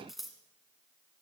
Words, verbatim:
(no speech)